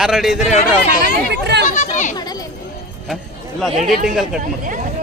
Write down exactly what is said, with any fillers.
ಯಾರು ರೆಡಿ ಇದ್ರೆ ಹೇಳ್ರಿ. ಇಲ್ಲ, ಅದು ಎಡಿಟಿಂಗಲ್ಲಿ ಕಟ್ ಮಾಡಿ.